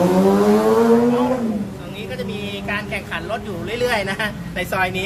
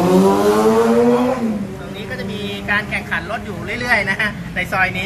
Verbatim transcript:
ตรงนี้ก็จะมีการแข่งขันรถอยู่เรื่อยๆนะฮะในซอยนี้